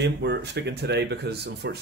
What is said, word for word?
We're speaking today because unfortunately